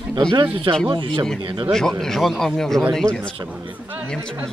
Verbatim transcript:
No drodzy, trzeba włożyć, czemu nie? No, Żo żon, on miał żonę i dziecko. Niemcy